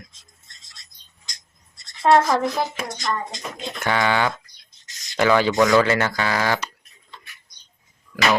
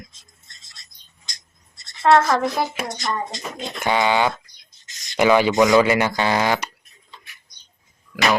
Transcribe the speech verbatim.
พ่อเขาไปเช็คเสื้อผ้าเลยครับไปรออยู่บนรถเลยนะครับน้อง